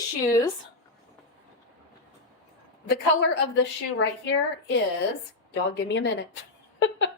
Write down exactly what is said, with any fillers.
shoes. The color of the shoe right here is, y'all give me a minute.